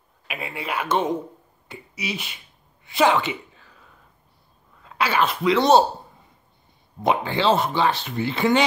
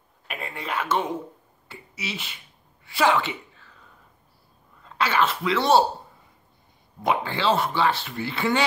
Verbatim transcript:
And then they gotta go to each circuit. I gotta split them up. But they also got to be connected.